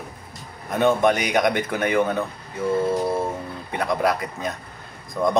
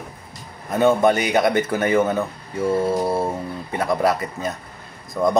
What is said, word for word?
Ano, bali kakabit ko na yung ano, yung pinaka bracket niya. So abang